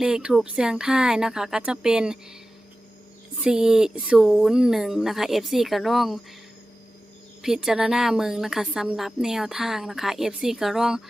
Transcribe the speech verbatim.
เลขทูปเสียงท้ายนะคะก็จะเป็นสี่ศูนย์หนึ่งนะคะ เอฟ ซี ก็ร่องพิจารณาเมืองนะคะสำหรับแนวทางนะคะ เอฟ ซี ก็ร่อง